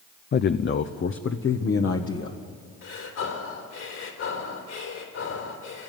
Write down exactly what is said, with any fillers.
I didn't know, of course, but it gave me an idea.